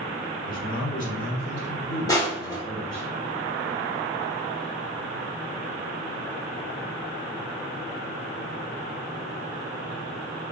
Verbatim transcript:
His mom was manifesting food for birds.